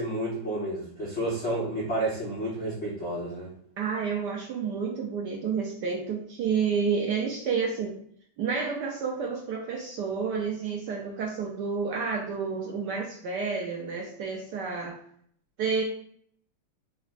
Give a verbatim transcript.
Muito bom mesmo. As pessoas são, me parecem muito respeitosas, né? Ah, eu acho muito bonito o respeito que eles têm, assim, na educação pelos professores e essa educação do, ah, do o mais velho, né? Ter essa, ter